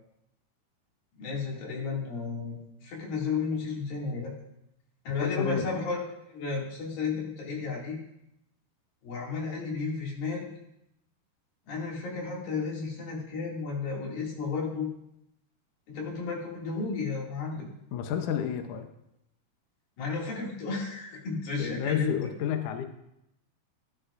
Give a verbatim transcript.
نزل تقريبا، آه، مش فاكر نزلوا منه سيزون تاني ولا لا. انا بقالي ربع ساعه بحاول افتكر المسلسل اللي انت كنت قايل لي عليه، وعمال اقلب يمين في شمال. انا مش فاكر حتى نزل سنه كام ولا والاسم برضه. انت كنت مريكومندهولي يا معلم. مسلسل ايه طيب؟ ما انا لو فاكر كنت كنت مش ماشي، هكلمك. قلت لك عليه.